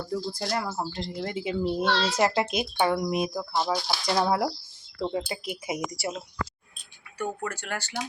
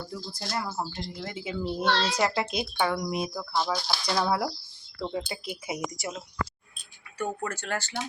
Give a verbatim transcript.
গুছালে আমার কমপ্লিট হয়ে যাবে। এদিকে মেয়ে এনেছে একটা কেক, কারণ মেয়ে তো খাবার খাচ্ছে না ভালো, তো ওকে একটা কেক খাইয়ে দিই। চলো, তো উপরে চলে আসলাম।